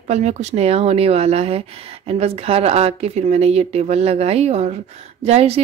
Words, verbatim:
पल में कुछ नया होने वाला है। एंड बस घर आके फिर मैंने ये टेबल लगाई और जाहिर सी